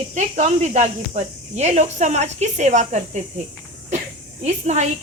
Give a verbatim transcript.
इतने कम विदागी पर ये लोग समाज की सेवा करते थे। इस नाई